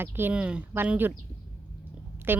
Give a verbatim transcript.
กินวันหยุดเต็ม